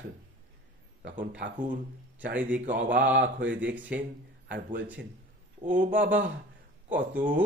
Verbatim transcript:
তখন ঠাকুর চারিদিকে অবাক হয়ে দেখছেন আর বলছেন, ও বাবা, কত